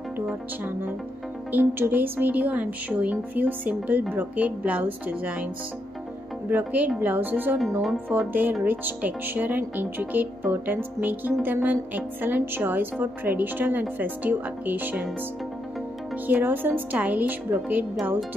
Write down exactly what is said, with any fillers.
to our channel. In today's video I am showing few simple brocade blouse designs. Brocade blouses are known for their rich texture and intricate patterns, making them an excellent choice for traditional and festive occasions. Here are some stylish brocade blouse